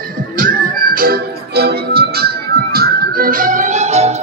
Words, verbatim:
(no speech)